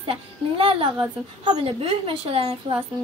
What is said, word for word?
isə minlərlə ağacın, ha belə böyük meşələrin xilasını